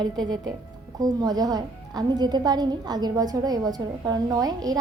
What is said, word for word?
বাড়িতে যেতে খুব মজা হয়। আমি যেতে পারিনি আগের বছরও এবছরও, কারণ নয় এর